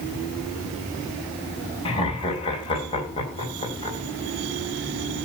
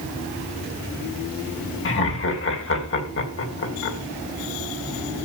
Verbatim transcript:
(no speech)